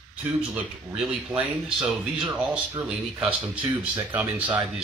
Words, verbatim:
Tubes looked really plain. So these are all Sterlini custom tubes that come inside these